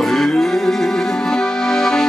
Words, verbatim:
(no speech)